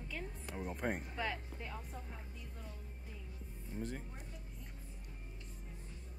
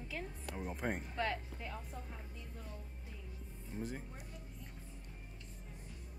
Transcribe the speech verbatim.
pumpkins. Oh, we're gonna paint. But they also have these little things. Let me see.